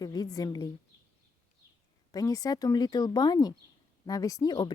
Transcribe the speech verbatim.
від землі. Пенісетум Літл Банні навесні